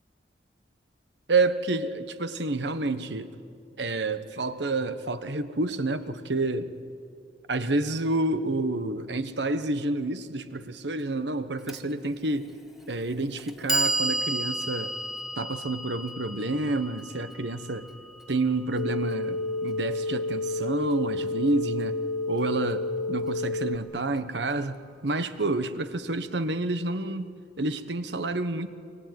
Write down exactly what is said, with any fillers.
É porque, tipo assim, realmente, é, falta, falta recurso, né? Porque às vezes o, o- a gente está exigindo isso dos professores, né? Não, o professor ele tem que é, identificar quando a criança está passando por algum problema, se a criança tem um problema, um déficit de atenção, às vezes, né? Ou ela não consegue se alimentar em casa. Mas, pô, os professores também, eles não, eles têm um salário muito